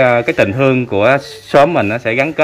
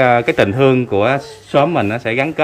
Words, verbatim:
cái tình thương của xóm mình nó sẽ gắn kết